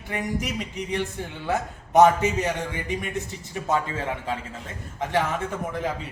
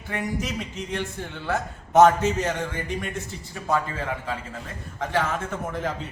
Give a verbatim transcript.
Trendy മെറ്റീരിയൽസിലുള്ള party wear, readymade stitched party wear ആണ് കാണിക്കുന്നത്. അതിൽ ആദ്യത്തെ മോഡൽ അബി